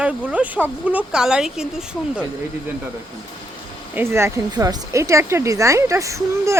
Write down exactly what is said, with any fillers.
কালারগুলো সবগুলো কালারই কিন্তু সুন্দর। এই ডিজাইনটা দেখেন, এই যে দেখেন ফার্স্ট এটা একটা ডিজাইন, এটা সুন্দর